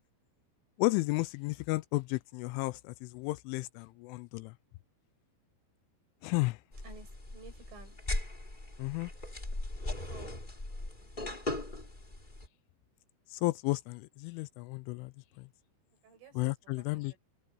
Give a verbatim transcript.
What is the most significant object in your house that is worth less than one dollar? And it's significant. Mm-hmm. Salt worse than is it less than one dollar at this point? I guess Well, it's more actually, than that makes hundred.